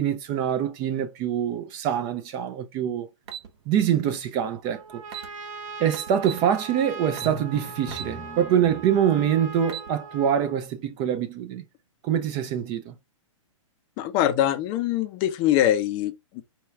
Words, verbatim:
inizio una routine più sana, diciamo, più disintossicante, ecco. È stato facile o è stato difficile, proprio nel primo momento, attuare queste piccole abitudini? Come ti sei sentito? Ma guarda, non definirei